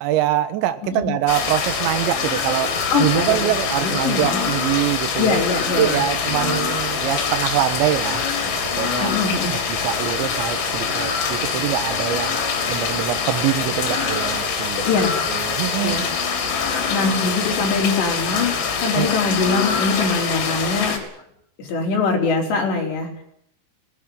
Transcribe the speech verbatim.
Kayak enggak, kita Mhm. nggak ada proses nanjak gitu, kalau Oh, gunung kan dia harus nanjak tinggi gitu, iya iya iya itu ya iya. cuman ya setengah landai lah pokoknya, Mhm mhm. terus bisa lurus naik sedikit naik sedikit, jadi nggak ada yang bener-bener tebing gitu, nggak boleh langsung Iya, begitu, oke. mhm. Nah, begitu sampai di sana, kan tadi Kakak bilang ini pemandangannya istilahnya luar biasa lah ya.